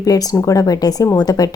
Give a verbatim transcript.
ప్లేట్స్ని కూడా పెట్టేసి మూత పెట్టి